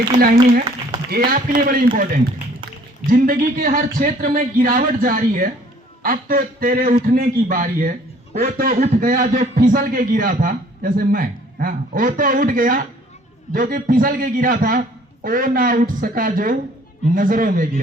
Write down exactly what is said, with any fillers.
की लाइनें हैं, ये आपके लिए बड़ी इंपॉर्टेंट है। जिंदगी के हर क्षेत्र में गिरावट जारी है, अब तो तेरे उठने की बारी है। वो तो उठ गया जो फिसल के गिरा था, जैसे मैं, हाँ, वो तो उठ गया जो कि फिसल के गिरा था, वो ना उठ सका जो नजरों में गिरा।